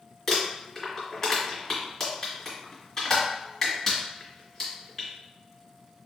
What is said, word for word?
(no speech)